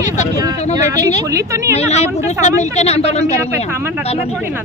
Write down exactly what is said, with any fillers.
बैठेंगे, खुली तो नहीं है, पुरुष सब मिलकर आंदोलन करेंगे।